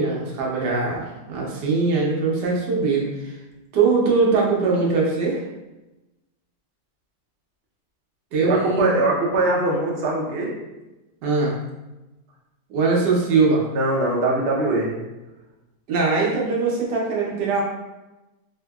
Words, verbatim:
Os cabas já assim, aí depois você vai subindo. Tu, tu tá acompanhando muito U F C? Eu acompanho, Eu acompanhava muito, sabe o quê? Ah, o Anderson Silva. Não, não, W W E. Não, aí também você tá querendo tirar.